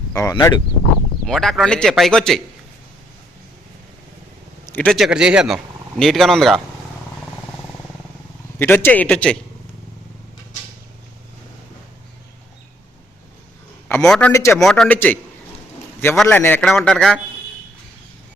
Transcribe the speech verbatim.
నడు మూట అక్కడ ఉండిచ్చే పైకి వచ్చాయి ఇటు వచ్చి ఇక్కడ చేసేద్దాం నీట్గానే ఉందిగా ఇటు వచ్చాయి ఇటు వచ్చాయి ఆ మూట వండిచ్చే మూట వండిచ్చేయి ఇవ్వర్లే నేను ఎక్కడే ఉంటానుగా